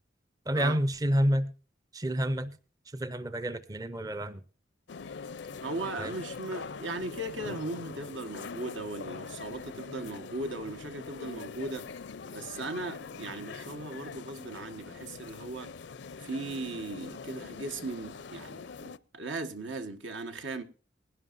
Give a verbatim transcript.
طب يا اه. عم شيل همك، شيل همك، شوف الهم ده جالك منين وابعد عنه. هو فاهم؟ مش م... يعني كده كده الهموم هتفضل موجودة والصعوبات هتفضل موجودة والمشاكل هتفضل موجودة. بس أنا يعني بشربها برضه غصب عني، بحس اللي هو في كده جسمي يعني لازم لازم كده أنا خام.